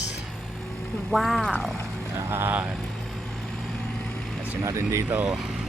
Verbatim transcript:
Wow. Yan. Kasi natin dito.